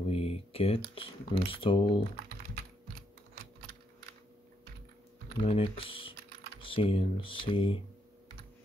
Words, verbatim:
we git install Linux C N C